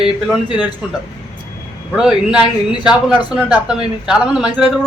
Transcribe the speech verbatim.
ఈ పిల్లల నుంచి నేర్చుకుంటారు. ఇప్పుడు ఇన్ని ఇన్ని షాపులు నడుస్తున్నాయంటే అర్థమేమి, చాలా మంది మంచి రైతులు